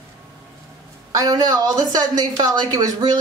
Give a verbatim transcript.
I don't know, all of a sudden they felt like it was really